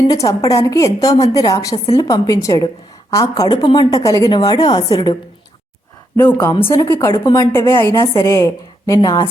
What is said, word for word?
నిన్ను చంపడానికి ఎంతోమంది రాక్షసుల్ని పంపించాడు. ఆ కడుపు మంట కలిగినవాడు అసురుడు. నువ్వు కంసునికి కడుపు మంటవే అయినా సరే నిన్ను